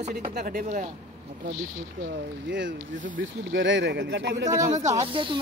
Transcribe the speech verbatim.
सीढ़ी कितना खड्डे पे गया? अपना बीस फुट का ये बीस फुट गहरा ही रहेगा। हाथ दे